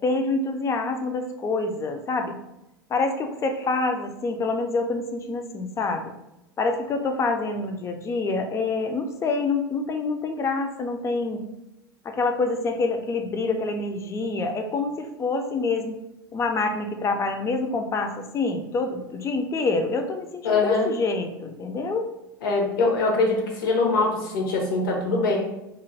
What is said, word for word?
perde o entusiasmo das coisas, sabe? Parece que o que você faz, assim, pelo menos eu tô me sentindo assim, sabe? Parece que o que eu tô fazendo no dia a dia, é, não sei, não, não, tem, não tem graça, não tem aquela coisa assim, aquele, aquele brilho, aquela energia. É como se fosse mesmo uma máquina que trabalha no mesmo compasso, assim, todo o dia inteiro. Eu tô me sentindo uhum. desse jeito, entendeu? É, eu, eu acredito que seja normal de se sentir assim, tá tudo bem.